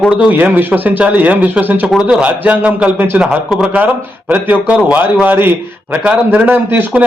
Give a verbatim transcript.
కూడదు, ఏం విశ్వసించాలి, ఏం విశ్వసించకూడదు, రాజ్యాంగం కల్పించిన హక్కు ప్రకారం ప్రతి ఒక్కరు వారి వారి ప్రకారం నిర్ణయం తీసుకునే